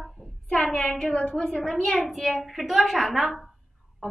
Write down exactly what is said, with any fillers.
下面这个图形的面积是多少呢？